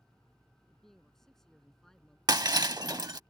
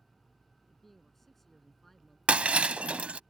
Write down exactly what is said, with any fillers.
being about six years and five months.